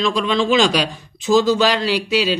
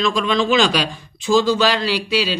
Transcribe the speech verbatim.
નો કરવાનો ગુણાકાર, છ દુ બાર ને એક તેર